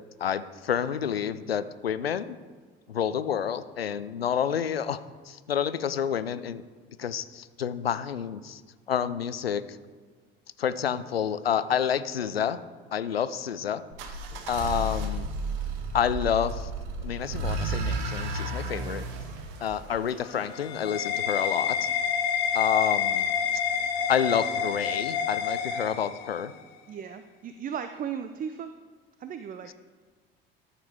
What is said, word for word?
I firmly believe that women rule the world, and not only not only because they're women, and because their minds are on music. For example, uh, I like S Z A. I love S Z A. Um, I love Nina Simone, as I mentioned. She's my favorite. Uh, Aretha Franklin, I listen to her a lot. Um, I love Ray. I don't know if you heard about her. Yeah. You, you like Queen Latifah? I think you would like